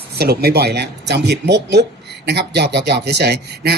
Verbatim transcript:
สรุปไม่บ่อยแล้วจำผิดมุกมุกนะครับหยอกหยอกหยอกเฉยๆนะ